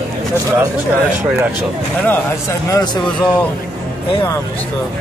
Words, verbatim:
That's right. That's right, Axel. I know. I, I noticed it was all A-arms and stuff.